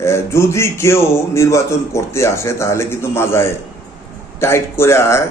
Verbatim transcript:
যদি কেউ নির্বাচন করতে আসে তাহলে কিন্তু মাজায় টাইট করে